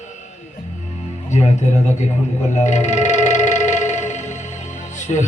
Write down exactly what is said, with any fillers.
যে হাতে রাধাকে খুন করলাম সে